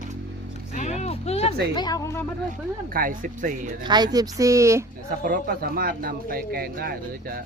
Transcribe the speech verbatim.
อ้าวเพื่อนไม่เอาของเรามาด้วยเพื่อนไข่สิบสี่ไข่สิบสี่สับปะรดก็สามารถนำไปแกงได้หรือจะ